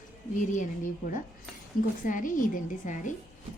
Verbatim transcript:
వీరియేనండి ఇవి కూడా. ఇంకొక శారీ ఇదండి శారీ.